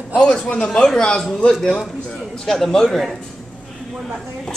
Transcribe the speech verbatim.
Oh, it's one of the motorized ones. Look, Dylan. It's got the motor in it. One back there.